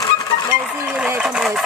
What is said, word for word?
Đây gì đây không ơi